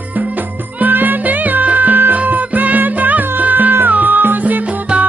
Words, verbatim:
(no speech)